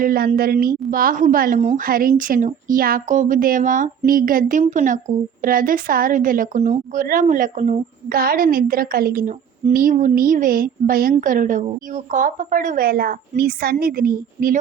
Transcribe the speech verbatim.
లందరినీ బాహుబలము హరించెను. యాకోబు దేవా, నీ గద్దింపునకు రథసారథులకును గుర్రములకును గాఢ నిద్ర కలిగిను. నీవు నీవే భయంకరుడవు. నీవు కోపపడు వేళ నీ సన్నిధిని నిలు